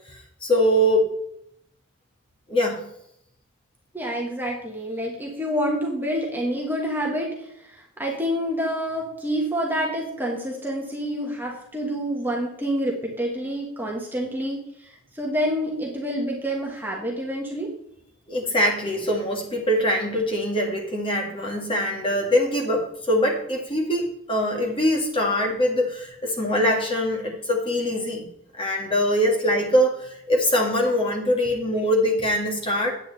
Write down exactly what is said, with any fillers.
So yeah. Yeah, exactly. Like if you want to build any good habit, I think the key for that is consistency. You have to do one thing repeatedly, constantly, so then it will become a habit eventually. Exactly. So most people trying to change everything at once and uh, then give up. So, but if we we, uh, if we start with a small action, it's a feel easy. And uh, yes, like uh, if someone want to read more, they can start